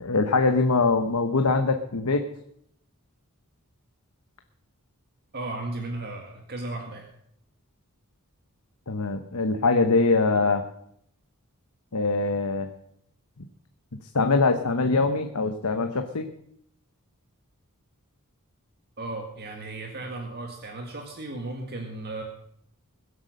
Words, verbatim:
الحاجة دي مو- موجودة عندك في البيت؟ اه، عندي منها كذا واحدة يعني. تمام. الحاجة دي آه، بتستعملها استعمال يومي أو استعمال شخصي؟ اه، يعني هي فعلا اه استعمال شخصي، وممكن